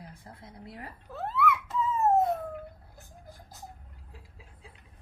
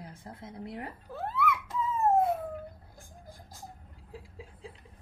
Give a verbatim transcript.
yourself in the mirror.